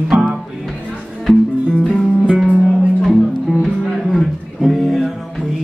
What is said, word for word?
Papi.